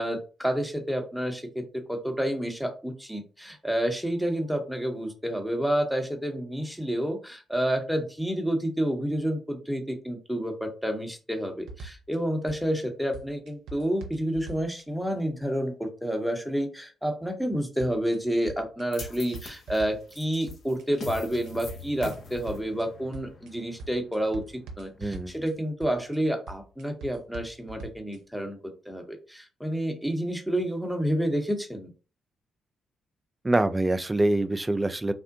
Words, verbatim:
আ কাদের সাথে আপনার সেক্ষেত্রে কতটাই মেশা উচিত, আ সেইটা কিন্তু আপনাকে বুঝতে হবে বা তার সাথে মিশলেও আ একটা ধীর গতিতে অভিযোজন পদ্ধতিতে কিন্তু ব্যাপারটা মিশতে হবে এবং তার সাথে, সাথে আপনাকে কিন্তু কিছু, কিছু সময় সীমা নির্ধারণ করতে হবে। আসলেই আপনাকে বুঝতে হবে যে আপনার আসলেই আ কি করতে পারবেন বা কি রাখতে হবে বা কোন জিনিসটাই করা উচিত নয়, হুম, সেটা কিন্তু আসলেই আপনাকে আপনার সীমাটাকে নির্ধারণ করতে হবে। মানে এই জিনিসগুলো কি কখনো ভেবে দেখেছেন? না ভাই আসলে এই বিষয়গুলো আসলে